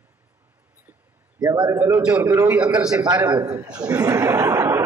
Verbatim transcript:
ये हमारे बलोच और बिरोही अकल से फारिग होते हैं।